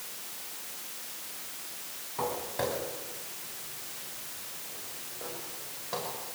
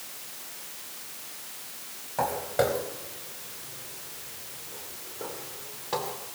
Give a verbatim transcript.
(no speech)